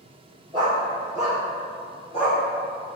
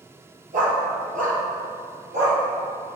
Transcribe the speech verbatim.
(no speech)